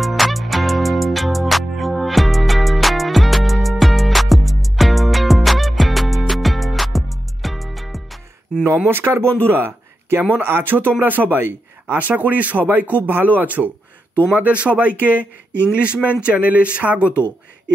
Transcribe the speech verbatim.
নমস্কার বন্ধুরা, কেমন আছো তোমরা সবাই? আশা করি সবাই খুব ভালো আছো। তোমাদের সবাইকে ইংলিশ ম্যান চ্যানেলে স্বাগত।